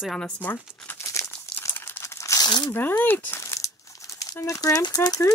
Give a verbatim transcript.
stay on this more. All right. And the graham crackers.